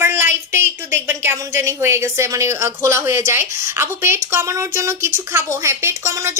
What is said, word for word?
লাইফটাই একটু দেখবেন কেমন জানি হয়ে গেছে, মানে ঘোলা হয়ে যায়। আপু পেট কমানোর জন্য কিছু খাবো? হ্যাঁ, পেট কমানোর